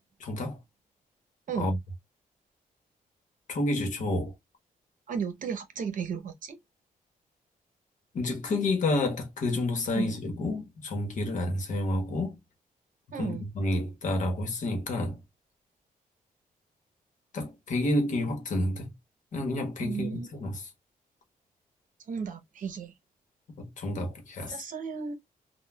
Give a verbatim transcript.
정답? 어, 어, 촉이지, 촉. 아니, 어떻게 갑자기 베개로 갔지? 이제 크기가 딱 그 정도 응, 사이즈고, 전기를 안 사용하고, 응. 전기방에 있다라고 했으니까, 딱 베개 느낌이 확 드는데. 그냥, 그냥 베개 음, 생각났어. 정답, 베개. 정답, 예스. 맞았어요.